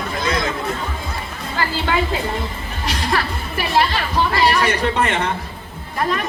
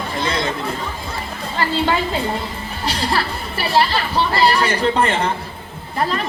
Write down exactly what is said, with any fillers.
ไปเรื่อยเลยทีนี้อันนี้ใบเสร็จแล้วเสร็จแล้วอ่ะพร้อมแล้วใครจะช่วยใบเหรอฮะด้านล่าง